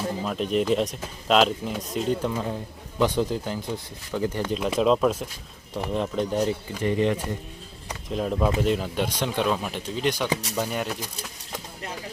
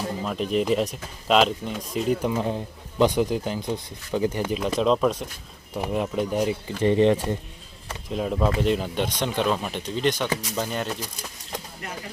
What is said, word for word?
માટે જઈ રહ્યા છે. તો આ રીતની સીડી તમે બસોથી ત્રણસો પગથિયા જેટલા ચડવા પડશે. તો હવે આપણે ડાયરેક્ટ જઈ રહ્યા છીએ ચિલાડ બાબાદેવના દર્શન કરવા માટે. તો વિડીયો સાથે બન્યા રહેજો.